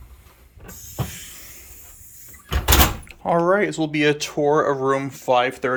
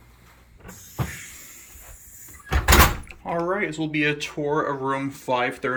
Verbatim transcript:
All right, this will be a tour of room five thirty.